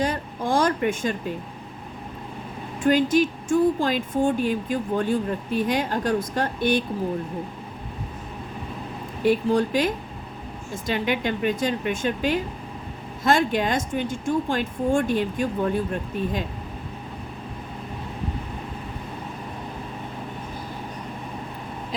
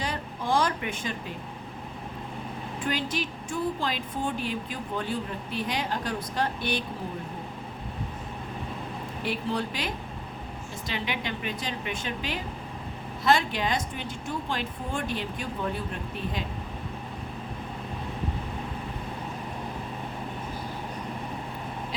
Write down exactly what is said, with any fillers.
और प्रेशर पे बाईस पॉइंट चार डी एम क्यूब वॉल्यूम रखती है अगर उसका एक मोल हो। एक मोल पे स्टैंडर्ड टेम्परेचर एंड प्रेशर पे हर गैस बाईस पॉइंट चार डी एम क्यूब वॉल्यूम रखती है।